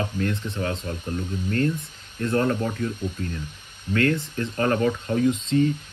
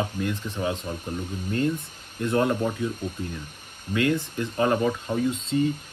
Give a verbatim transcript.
आप मेंस के सवाल सॉल्व कर लोगे। Mains is all about your opinion, mains is all about how you see